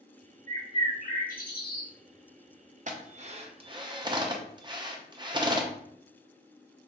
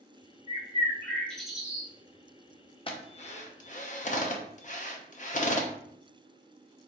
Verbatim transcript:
(no speech)